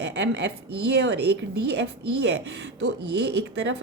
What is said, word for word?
M F E है और एक डी एफ ई है, तो ये एक तरफ